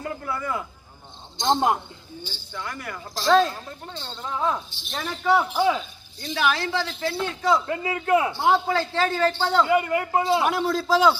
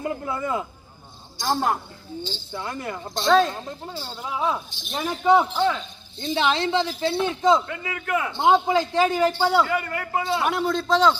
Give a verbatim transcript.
ஆமா சாமி எனக்கும் இந்த ஐம்பது பெண்ணிற்கும் பெண்ணிற்கும் மாப்பிளை தேடி வைப்பதும் தேடி வைப்பதும் மனம் முடிப்பதும்